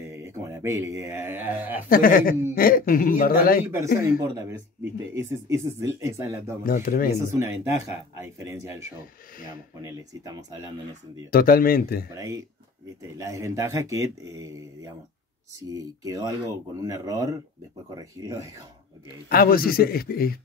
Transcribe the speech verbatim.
Eh, es como la peli. Eh, fue mil personas, no importa, pero viste, ese, ese es el, esa es la toma. No, tremendo. Eso es una ventaja a diferencia del show, digamos, ponele, si estamos hablando en ese sentido. Totalmente. Por ahí, viste, la desventaja es que, eh, digamos, si quedó algo con un error, después corregirlo es como, okay. Ah, vos decís, es, es